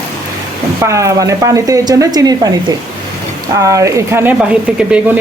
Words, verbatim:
মানে পানিতে, এর জন্য চিনির পানিতে। আর এখানে বাহির থেকে বেগুনি